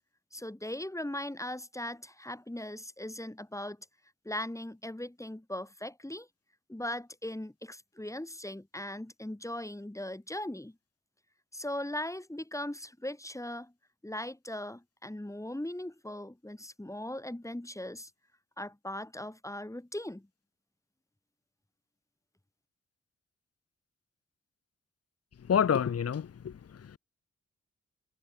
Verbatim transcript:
So they remind us that happiness isn't about planning everything perfectly, but in experiencing and enjoying the journey. So life becomes richer, lighter, and more meaningful when small adventures are part of our routine. Spot on, you know.